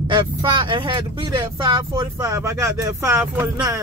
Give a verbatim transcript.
at five. It had to be there at five forty-five. I got there at five forty-nine.